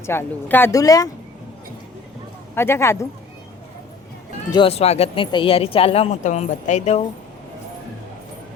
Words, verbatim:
ચાલુ ખાધું લે અજા ખાધું જો સ્વાગતની તૈયારી ચાલે હું તમને બતાવી દઉં